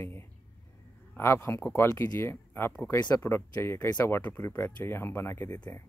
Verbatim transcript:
है। आप हमको कॉल कीजिए, आपको कैसा प्रोडक्ट चाहिए, कैसा वाटर प्यूरिफायर चाहिए, हम बना के देते हैं।